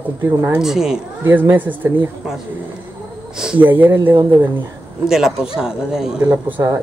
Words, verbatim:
Cumplir un año. Sí. Diez meses tenía. Así. ¿Y ayer el de dónde venía? De la posada, de ahí. De la posada.